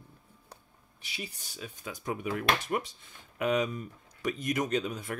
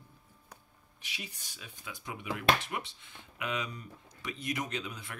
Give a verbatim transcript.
sheaths, if that's probably the right word. Whoops. Um, but you don't get them in the figure.